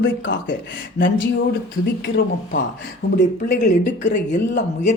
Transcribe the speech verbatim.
நன்றியோடு துதிக்கிறோம் அப்பா. உம்முடைய பிள்ளைகள் எடுக்கிற எல்லா முயற்சி